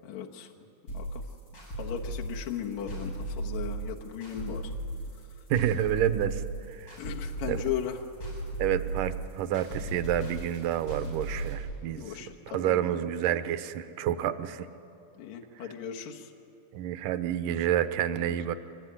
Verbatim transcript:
Evet. Bakalım. Pazartesi düşünmeyeyim bari ben. Daha fazla ya. Yatıp uyuyayım bari. Öyle mi dersin? Bence evet. Öyle. Evet, pazartesiye daha bir gün daha var. Boş ver. Biz Boş. Pazarımız tamam. Güzel geçsin. Çok haklısın. İyi. Hadi görüşürüz. İyi, hadi iyi geceler. Kendine iyi bak.